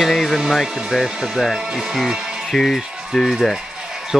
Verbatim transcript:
You can even make the best of that if you choose to do that.